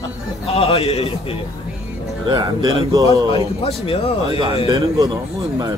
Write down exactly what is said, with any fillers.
아, 예, 예. 그래, 안 되는 거. 마이크 파시면. 아, 이거 안 되는 거 너무, 정말.